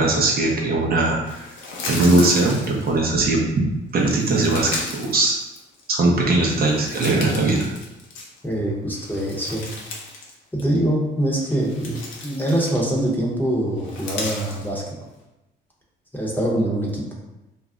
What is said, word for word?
así de que una el dulce, ¿no? Le pones así pelotitas de básquet. Son pequeños detalles que alegran la vida. Eh, justo eso. Yo te digo, es que él hace bastante tiempo jugaba básquet. O sea, estaba con un equipo.